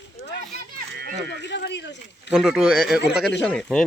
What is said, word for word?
বন্ধু তোৰ ওলটাকে দিছ নেকি?